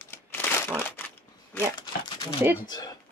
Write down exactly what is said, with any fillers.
Right. Yep, that's right. It.